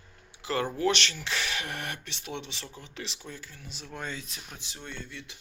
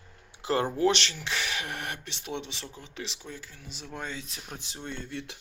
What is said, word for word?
Car Washing, пістолет високого тиску, як він називається, працює від